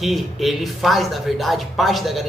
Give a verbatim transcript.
que ele faz, na verdade, parte da garantia